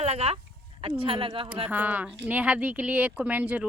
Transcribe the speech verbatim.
लगा अच्छा लगा होगा हाँ तो नेहा दी के लिए एक कमेंट जरूर